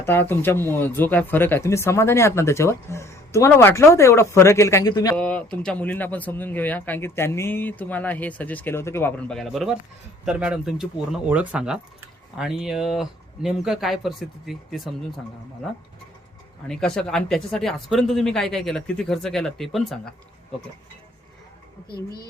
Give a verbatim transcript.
आता तुमच्या जो काय फरक आहे तुम्ही समाधानी आहात ना त्याच्यावर? तुम्हाला वाटलं होतं एवढा फरक येईल? कारण की तुम्ही तुमच्या मुलींना आपण समजून घेऊया, कारण की त्यांनी तुम्हाला हे सजेस्ट केलं होतं की वापरून बघायला, बरोबर? तर मॅडम तुमची पूर्ण ओळख सांगा आणि नेमकं काय परिस्थिती ती समजून सांगा आम्हाला, आणि कशा आणि त्याच्यासाठी आजपर्यंत तुम्ही काय काय केलं, किती खर्च केला ते पण सांगा. ओके ओके मी